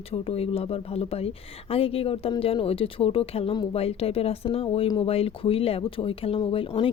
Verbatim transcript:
ছোট এগুলো আবার ভালো পারি। আগে কী করতাম যেন ওই যে ছোটো খেলনা মোবাইল টাইপের আছে না, ওই মোবাইল খুইলে বুঝছো ওই খেলনা মোবাইল অনেক